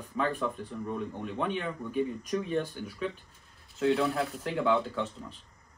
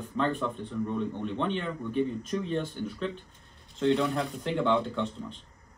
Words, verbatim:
Microsoft is enrolling only one year, we'll give you two years in the script, so you don't have to think about the customers.